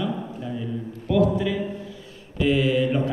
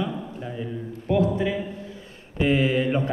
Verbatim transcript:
el postre, eh, los